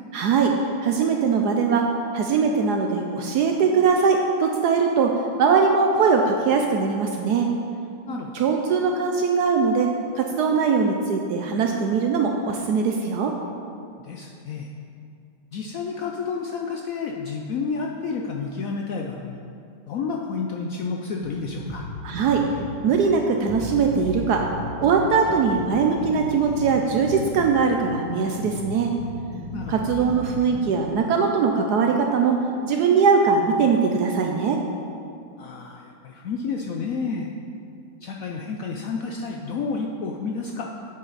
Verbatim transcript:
はい。初めての場では、初めてなので教えてくださいと伝えると、周りも声をかけやすくなりますね。共通の関心があるので、活動内容について話してみるのもおすすめですよ。実際に活動に参加して自分に合っているか見極めたい場合、どんなポイントに注目するといいでしょうか？はい。無理なく楽しめているか、終わった後に前向きな気持ちや充実感があるかが目安ですね。活動の雰囲気や仲間との関わり方も自分に合うか見てみてくださいね。ああ、やっぱり雰囲気ですよね。社会の変化に参加したい、どう一歩を踏み出すか。